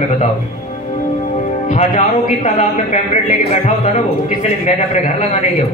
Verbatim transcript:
बताओ, हजारों की तादाद में पैम्पलेट लेके बैठा होता ना वो, किसने? मैंने अपने घर लगाने गया।